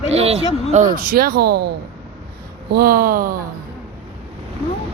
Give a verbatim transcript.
Ê, ờ, sữa hồ. Wow.